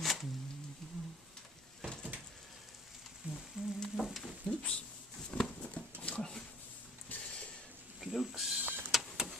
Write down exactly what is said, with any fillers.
Oops. Okay. Okey-dokes.